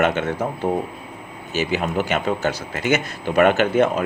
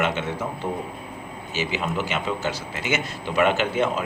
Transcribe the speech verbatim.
बड़ा कर देता हूँ, तो ये भी हम लोग यहाँ पे कर सकते हैं। ठीक है, तो बड़ा कर दिया और